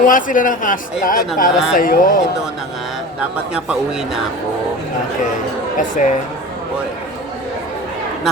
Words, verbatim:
Kuha sila ng hashtag Ay, para nga. sa'yo. Ito na nga. Dapat nga pauwi na ako. Okay. Kasi? Boy.